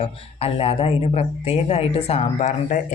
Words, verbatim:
അല്ലാതെ അതിന് പ്രത്യേകമായിട്ട് സാമ്പാറിൻ്റെ